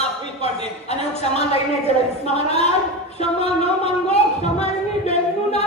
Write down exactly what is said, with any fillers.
આપવી પડશે અને હું ક્ષમા લઈને જઈશ. મહારાજ ક્ષમા ન માંગો, ક્ષમા એની બેનનું